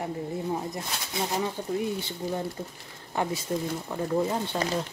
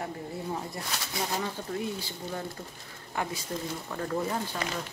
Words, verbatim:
Ambil lima aja. Anak-anak tuh ih sebulan tuh habis tuh lima pada doyan sambal.